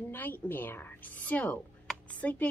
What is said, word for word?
nightmare. So sleeping